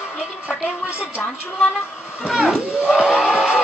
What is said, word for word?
लेकिन फटे हुए से जान छुड़वाना